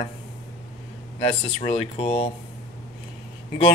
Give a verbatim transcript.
That's just really cool. I'm going